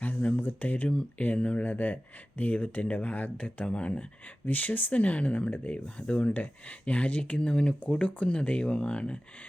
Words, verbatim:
അത് നമുക്ക് തരും എന്നുള്ളത് ദൈവത്തിൻ്റെ വാഗ്ദത്തമാണ്. വിശ്വസ്തനാണ് നമ്മുടെ ദൈവം. അതുകൊണ്ട് യാചിക്കുന്നവന് കൊടുക്കുന്ന ദൈവമാണ്.